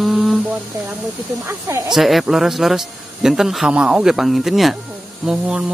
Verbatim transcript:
C F leres-leres jantan hama oge pangintennya. Mohon